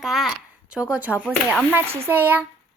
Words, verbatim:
저거 줘보세요. 엄마 주세요.